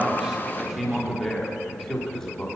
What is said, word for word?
house, I came on the bear and killed it as a book.